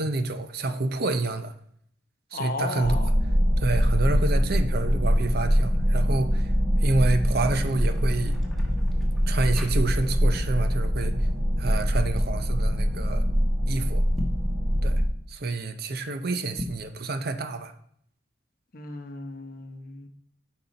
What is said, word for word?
那种像湖泊一样的，所以它很多、哦、对很多人会在这边玩皮划艇，然后因为划的时候也会穿一些救生措施嘛，就是会呃穿那个黄色的那个衣服，对，所以其实危险性也不算太大吧。嗯。